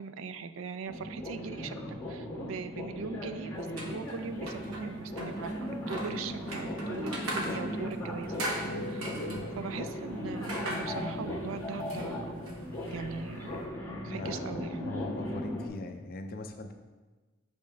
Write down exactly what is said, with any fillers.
من أي حاجة، يعني أنا فرحتي ييجي لي شقة ب بمليون جنيه مثلًا، هو كل يوم بيزودني وبيستغل طهور الشقة وطهور الدنيا وطهور الجواز، فباحس إن بصراحة موضوع الدهب ده يعني فاكس أوي يعني. مأفورين فيها يعني، يعني أنتِ مثلًا